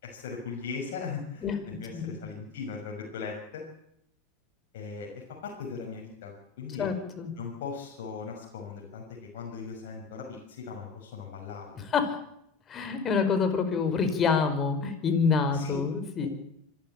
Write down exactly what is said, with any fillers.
essere pugliese, nel mio essere "salentino" tra virgolette, e e fa parte della mia vita, quindi Certo. non posso nascondere, tant'è che quando io sento la pizzica non posso non ballarla. È una cosa proprio un richiamo Sì. innato, sì.